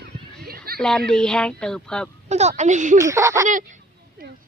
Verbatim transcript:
แรมดีแห้งเติบครับมันต้องอันนึงอันนึง